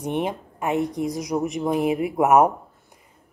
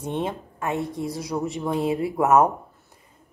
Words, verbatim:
Aí fiz o jogo de banheiro igual.